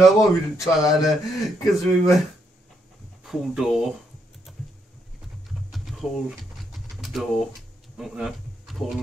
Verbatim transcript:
know why we didn't try that, because uh, we were... Pull door. Pull door. Oh no. Pull